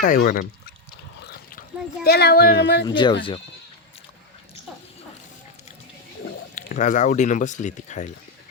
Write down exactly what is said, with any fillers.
काय वरण जेव जेव आज आवडीनं बसली ती खायला.